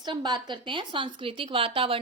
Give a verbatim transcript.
हम बात करते हैं सांस्कृतिक वातावरण